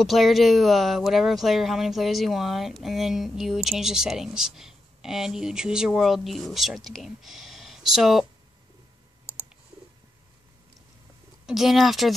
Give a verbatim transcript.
player to uh, whatever player, how many players you want, and then you change the settings, and you choose your world, you start the game. So then after